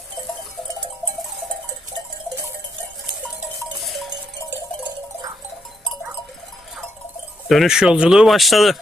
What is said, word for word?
Dönüş yolculuğu başladı.